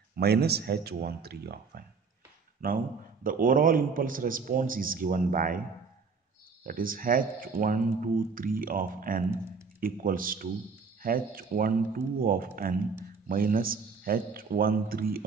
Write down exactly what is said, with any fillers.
minus H thirteen of n. Now the overall impulse response is given by, that is H one twenty-three of n equals to H twelve of n minus H thirteen